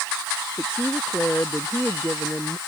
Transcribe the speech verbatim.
But he declared that he had given them